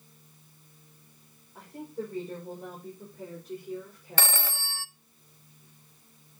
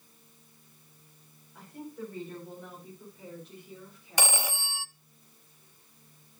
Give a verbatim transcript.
I think the reader will now be prepared to hear of Carol.